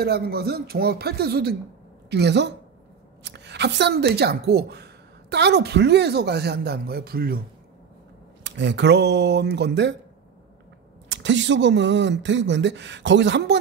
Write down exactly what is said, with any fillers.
라는 것은 종합 팔 대 소득 중에서 합산되지 않고 따로 분류해서 과세한다는 거예요. 분류. 예, 그런 건데 퇴직소금은 퇴직소금인데 거기서 한 번